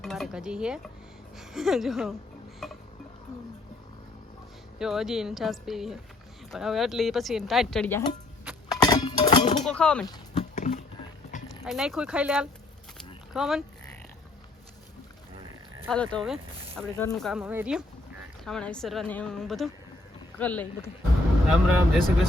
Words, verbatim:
મારે હજી હે જો જો હજી એને છાસ પીવી છે પણ હવે એટલી પછી ટાઈટ ચડી જાય ભૂકો ખાવા મને આ નાખ્યું ખાઈ લે હાલ ખાવા મને હાલો તો હવે આપણે ઘરનું કામ હવે રહ્યું ખામણા વિસરવાને હું બધું કરી લઈ બધું રામ રામ જય શ્રી કૃષ્ણ